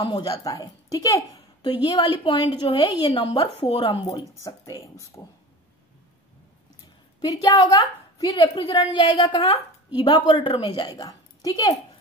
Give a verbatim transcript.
हो जाता है। ठीक है, तो ये वाली पॉइंट जो है ये नंबर फोर हम बोल सकते हैं उसको। फिर क्या होगा, फिर रेफ्रिजरेंट जाएगा कहाँ, इवापोरेटर में जाएगा। ठीक है,